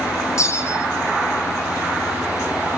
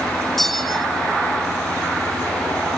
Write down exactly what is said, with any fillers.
(no speech)